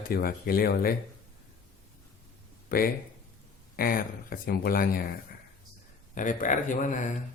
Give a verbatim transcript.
diwakili oleh P R kesimpulannya. Dari P R gimana?